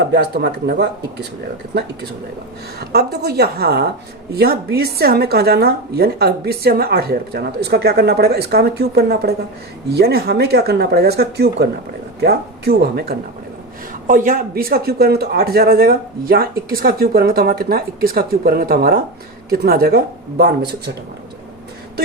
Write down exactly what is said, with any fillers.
ब्याज तुम्हारा कितना होगा, इक्कीस हो जाएगा। कितना, इक्कीस हो जाएगा। अब देखो यहाँ यहाँ बीस से हमें कहाँ जाना, यानी बीस से हमें आठ हजार पे जाना, तो इसका क्या करना पड़ेगा, इसका हमें क्यूब करना पड़ेगा, यानी हमें क्या करना पड़ेगा, इसका क्यूब करना पड़ेगा। क्या, क्यूब हमें करना पड़ेगा। और यहाँ बीस का क्यूब करेंगे तो आठ हजार आ जाएगा, यहाँ इक्कीस का क्यूब करेंगे तो हमारा कितना, इक्कीस का क्यूब करेंगे तो हमारा कितना आ जाएगा, बानवे सौ इकसठ हमारा।